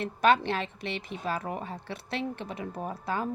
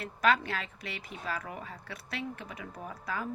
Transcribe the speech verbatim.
Pat ngai keplay pi baro ha kerteng ke badan bawar tam